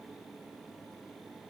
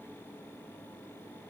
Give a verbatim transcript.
(no speech)